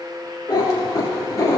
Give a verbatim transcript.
(no speech)